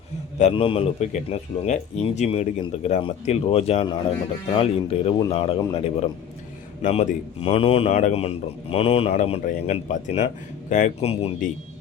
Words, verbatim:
தருணமல் உப்பை கேட்டினா சொல்லுவாங்க. இஞ்சிமேடு என்ற கிராமத்தில் ரோஜா நாடகமன்றத்தினால் இன்று இரவு நாடகம் நடைபெறும். நமது மனோ நாடகமன்றம் மனோ நாடகமன்றம் எங்கன்னு பார்த்தீங்கன்னா கேக்கும்பூண்டி